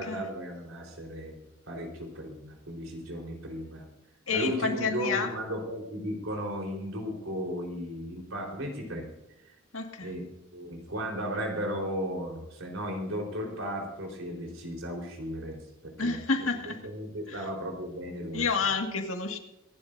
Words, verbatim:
Mh. dovevano essere parecchio prima, quindici giorni prima. E quanti All'ultimo anni giorno, ha? quando poi ti dicono induco i il pa ventitre. Okay. E e quando avrebbero, se no, indotto il parto, si è decisa a uscire perché evidentemente stava proprio bene dove Io stava. anche sono usc